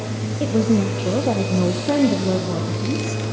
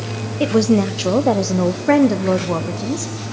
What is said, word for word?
It was natural that as an old friend of Lord Warburton's,